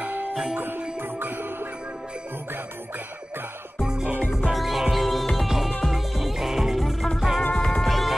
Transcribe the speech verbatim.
(no speech)